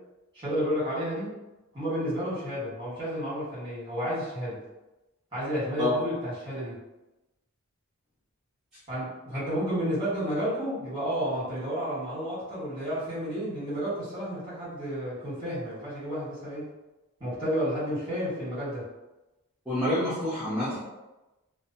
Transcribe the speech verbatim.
الشهاده اللي بقول لك عليها دي، هم بالنسبه لهم شهاده، هو مش عايز المعلومه الفنيه، هو عايز الشهاده، عايز الاعتماد الدولي اه. بتاع الشهاده دي. فانت فأنت ممكن بالنسبه لك مجالكم يبقى اه انت بيدور على المعلومه اكتر واللي يعرف يعمل ايه، لان مجالكم الصراحه محتاج حد يكون فاهم، ما ينفعش يجيب واحد لسه ايه مبتدئ ولا حد مش فاهم في المجال ده. والمجال مفتوح عامة.